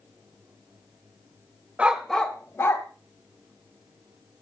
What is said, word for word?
(no speech)